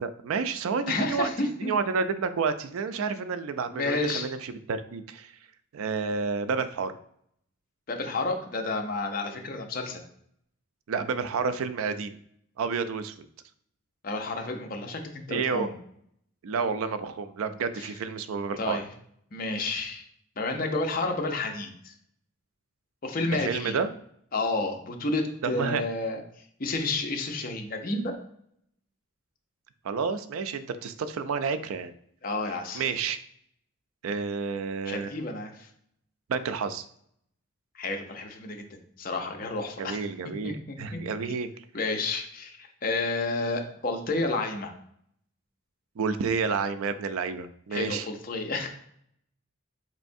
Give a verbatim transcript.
لا ماشي ثواني، اديني وقتي اديني وقتي، انا اديت لك وقتي، انا مش عارف انا اللي بعمله، انت خلينا ماشي. نمشي بالترتيب. آه باب الحاره. باب الحارة ده ده, ما ده على فكرة ده مسلسل. لا باب الحاره فيلم قديم، ابيض واسود. باب الحارة فيلم والله شكلك انت ايه؟ بتخم. لا والله ما بخم، لا بجد في فيلم اسمه باب الحاره. طيب ماشي، بما انك باب الحارة باب الحديد، وفيلم ده فيلم ده؟ قديم. اه بطولة طب ما آه، يوسف الش... يوسف شاهين قديم بقى. خلاص ماشي، انت بتصطاد في المايه العكرة يعني. اه يا عسل. ماشي. مش آه... هتجيب انا عارف. بنك الحظ. حلو، انا بحب الفيلم ده جدا صراحة، جه روح. جميل جميل جميل. ماشي. آه... بلطية العايمة. بولدية العايمة يا ابن اللعيبة، هي ماشي. البلطية.